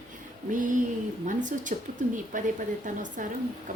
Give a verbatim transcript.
మీ మనసు చెప్పుతుంది పదే పదే తను వస్తారు